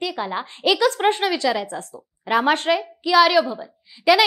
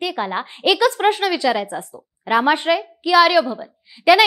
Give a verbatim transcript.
प्रत्येकाला एकच प्रश्न विचारायचा असतो, रामाश्रय की आर्यभवन? त्यांना